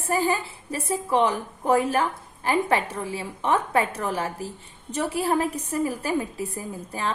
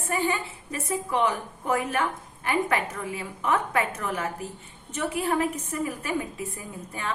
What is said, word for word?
से हैं जैसे कोल, कोयला एंड पेट्रोलियम और पेट्रोल आदि, जो कि हमें किससे मिलते हैं, मिट्टी से मिलते हैं।